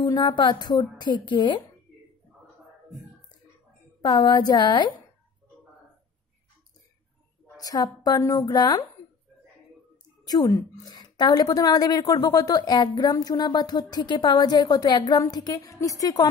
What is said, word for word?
চুনা পাথর থেকে পাওয়া যায় ছাপ্পান্ন গ্রাম চুন। তাহলে প্রথমে আমাদের বের করব কত, এক গ্রাম চুনা পাথর থেকে পাওয়া যায় কত, এক গ্রাম থেকে নিশ্চয়ই কম